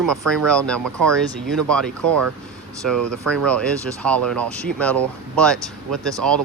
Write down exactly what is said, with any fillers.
my frame rail. Now my car is a unibody car, so the frame rail is just hollow and all sheet metal, but with this all